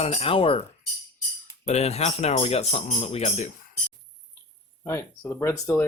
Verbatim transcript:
an hour, but in half an hour we got something that we got to do. All right, so the bread's still there.